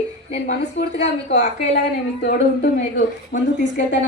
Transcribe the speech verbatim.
నేను మనస్ఫూర్తిగా మీకు అక్కయ్యలాగా నేను మీకు తోడు ఉంటూ మీకు ముందుకు తీసుకెళ్తాను.